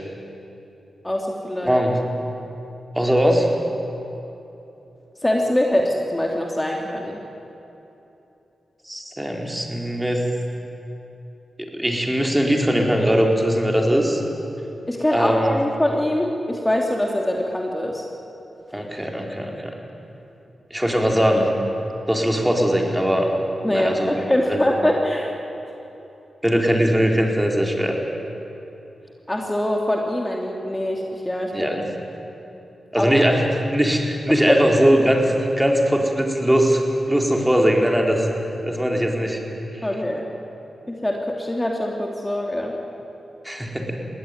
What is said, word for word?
Außer vielleicht. Ah, außer was? Sam Smith hättest du zum Beispiel noch sein können. Sam Smith. Ich müsste ein Lied von ihm hören, gerade um zu wissen, wer das ist. Ich kenne auch kein Ähm, Lied von ihm. Ich weiß nur, dass er sehr bekannt ist. okay, okay, okay. Ich wollte schon was sagen. Du hast Lust vorzusingen, aber naja, Naja, also, auf jeden wenn, Fall. wenn du kein Lied von ihm kennst, dann ist es schwer. Ach so, von ihm ein Lied. Nee, ich, ich, ja, ich Ja. kenne es. Also nicht, Aber ein- nicht, nicht einfach so ganz, ganz potzblitzlos los zum Vorsingen. Nein, nein, das, das meine ich jetzt nicht. okay. Ich hatte, ich hatte schon kurz Sorge.